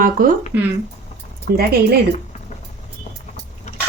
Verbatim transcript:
మాకు ఇందాక వేయలేదు.